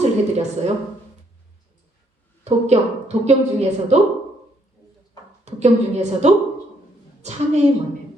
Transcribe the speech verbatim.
해드렸어요. 독경, 독경 중에서도 독경 중에서도 참회의 문.